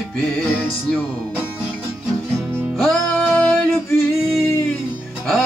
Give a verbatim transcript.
песню